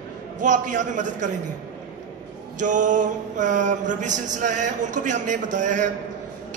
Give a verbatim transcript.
वो आपकी यहाँ पे मदद करेंगे। जो रबी सिलसिला है उनको भी हमने बताया है